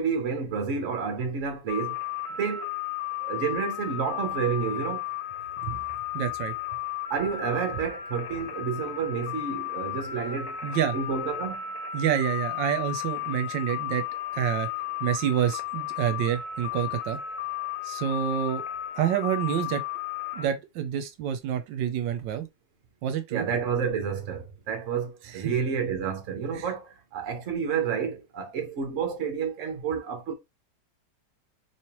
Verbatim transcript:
when Brazil or Argentina plays, they generates a lot of revenues. You know, That's right. are you aware that thirteenth December Messi uh, just landed Yeah, in Kolkata? yeah, yeah, yeah. I also mentioned it that uh, Messi was uh, there in Kolkata. So I have heard news that that uh, this was not really went well. Was it Yeah, true? that was a disaster. That was really a disaster. You know what? Uh, actually, you were right. Uh, a football stadium can hold up to